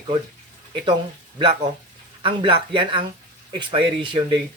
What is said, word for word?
Itong black, oh. Ang black, yan ang expiration date